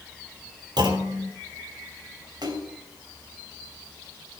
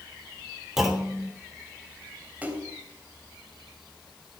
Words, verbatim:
(no speech)